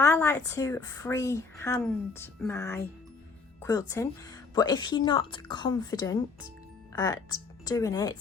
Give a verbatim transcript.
I like to freehand my quilting, but if you're not confident at doing it,